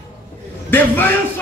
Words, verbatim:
The violence